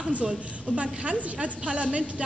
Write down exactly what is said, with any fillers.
machen soll. Und man kann sich als Parlament